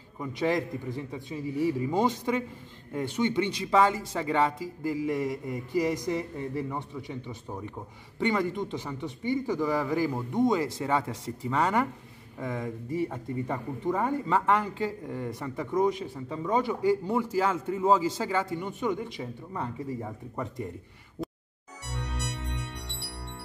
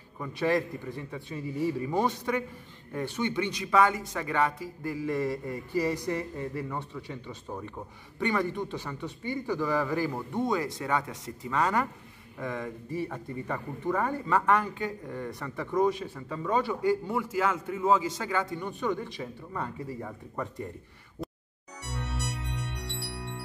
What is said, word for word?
concerti, presentazioni di libri, mostre eh, sui principali sagrati delle eh, chiese eh, del nostro centro storico. Prima di tutto Santo Spirito, dove avremo due serate a settimana eh, di attività culturali, ma anche eh, Santa Croce, Sant'Ambrogio e molti altri luoghi sagrati non solo del centro ma anche degli altri quartieri.